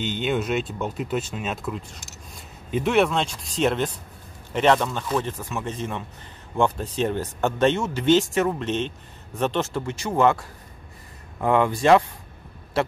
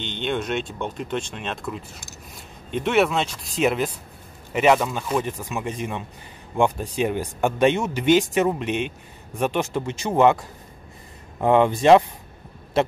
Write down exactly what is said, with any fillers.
И ей уже эти болты точно не открутишь. Иду я, значит, в сервис. Рядом находится с магазином в автосервис. Отдаю двести рублей за то, чтобы чувак, взяв так,